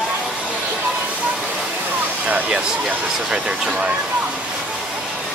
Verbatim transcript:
Uh, yes, yeah, this is right there, July.